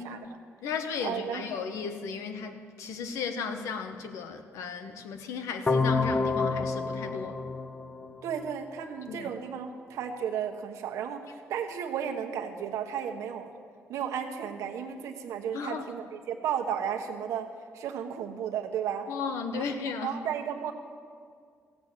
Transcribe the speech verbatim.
啥的。那是不是也觉得蛮有意思？因为它其实世界上像这个呃什么青海、西藏这样的地方还是不太多。对对，他们这种地方他觉得很少，然后但是我也能感觉到他也没有没有安全感，因为最起码就是他听的那些报道呀什么的是很恐怖的，对吧？嗯，对呀。然后在一个陌